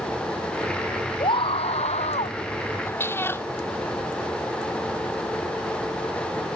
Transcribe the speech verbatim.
(no speech)